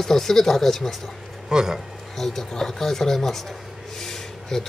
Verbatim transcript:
すべて破壊しますと。はいはい。はい、じゃあこれ破壊されますと。えっと